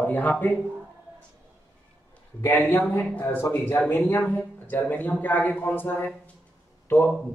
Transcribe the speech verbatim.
और यहाँ पे गैलियम है, सॉरी जर्मेनियम है। जर्मेनियम के आगे कौन सा है? तो